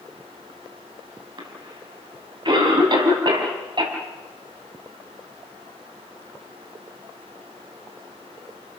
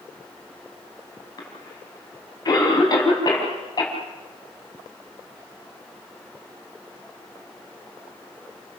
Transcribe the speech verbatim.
(no speech)